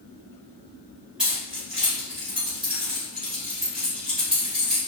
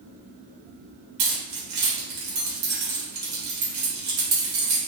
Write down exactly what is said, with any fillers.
(no speech)